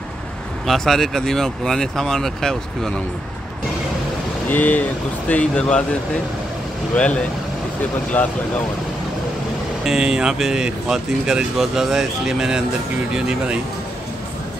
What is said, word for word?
आसार कदीमा पुराने सामान रखा है उसकी बनाऊंगा। ये घुसते ही दरवाजे से वेल है, इसके ऊपर ग्लास लगा हुआ है। यहाँ पे ख़वातीन का रश बहुत ज़्यादा है, इसलिए मैंने अंदर की वीडियो नहीं बनाई।